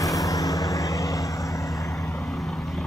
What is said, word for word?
(no speech)